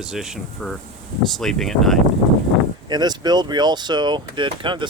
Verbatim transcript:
position for sleeping at night. In this build we also did kind of the